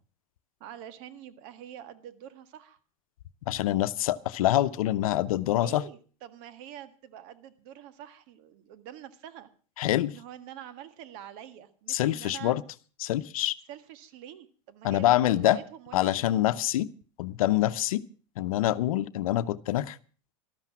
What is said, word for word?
علشان يبقى هي أدت دورها صح. عشان الناس تسقف لها وتقول انها ادت دورها صح. طب ما هي تبقى ادت دورها صح قدام نفسها. حلو. اللي هو ان انا عملت اللي عليا. سيلفش برضه. سيلفش. سيلفش ليه؟ طب ما انا بعمل ده علشان نفسي قدام نفسي ان انا اقول ان انا كنت ناجحه.